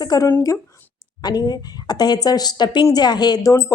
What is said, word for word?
करून घेऊ. आणि आता ह्याचं स्टफिंग जे आहे दोन